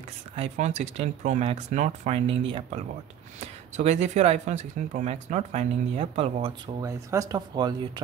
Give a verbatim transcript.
iPhone sixteen Pro Max not finding the Apple Watch. So guys, if your iPhone sixteen Pro Max not finding the Apple Watch, so guys, first of all you try